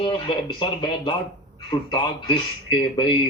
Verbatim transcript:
sir मैं not to talk this के भाई